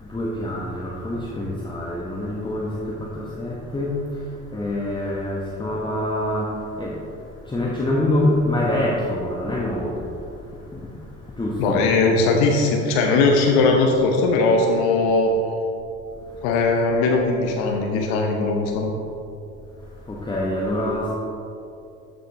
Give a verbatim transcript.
due piani, come ci pensare, non è il Boeing sette quattro sette, eh, si chiamava... Eh, ce n'è uno, ma è vecchio, non è nuovo. Giusto? No, è usatissimo, cioè non è uscito l'anno scorso, però sono eh, almeno quindici anni, dieci anni che lo uso. Ok, allora